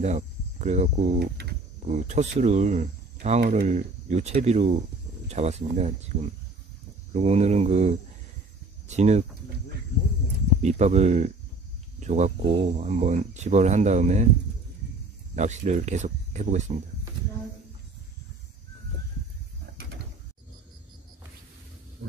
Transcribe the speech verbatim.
그래갖고 그 첫수를 장어를 요채비로 잡았습니다. 지금. 그리고 오늘은 그 진흙 밑밥을 줘갖고 한번 집어를 한 다음에 낚시를 계속 해보겠습니다.